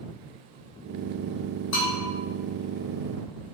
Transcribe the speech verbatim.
(no speech)